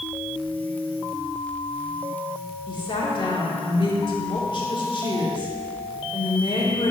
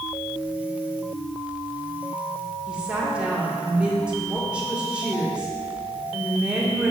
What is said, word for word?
He sat down amid tumultuous cheers, and the man who